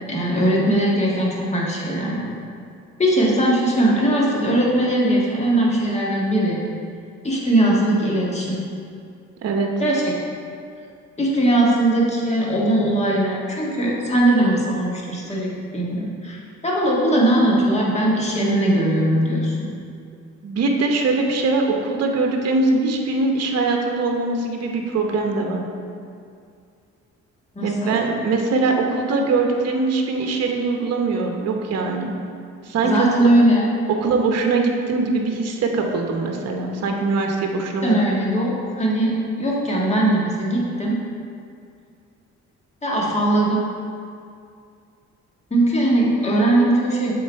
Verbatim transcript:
Yani öğretmeleri gereken çok farklı şeyler var. Bir kere sana şunu söyleyeyim. Üniversitede öğretmeleri gereken en önemli şeylerden biri iş dünyasındaki iletişim. Evet. Gerçekten. İş dünyasındaki yani olan olaylar. Çünkü sende de mesela olmuştur staja gittiğinde. Ya bana okulda ne anlatıyorlar ben iş yerinde görüyorum diyorsun. Bir de şöyle bir şey var. Okulda gördüklerimizin hiçbirinin iş hayatında olmaması gibi bir problem de var. E Nasıl? ben mesela okulda gördüklerimin hiçbirini iş yerinde uygulamıyorum. Yok yani. Sanki Zaten okula, öyle. okula boşuna gittim gibi bir hisse kapıldım mesela. Sanki üniversiteyi boşuna mı Zaten okudum? öyle. Yok hani yok yani ben de mesela gittim ve afalladım. Çünkü hani öğrendiğim çok şey